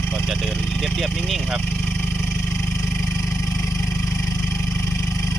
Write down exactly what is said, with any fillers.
ก็จะเดินเรียบๆนิ่งๆครับ